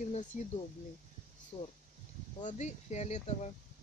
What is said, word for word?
Несъедобный сорт. Плоды фиолетово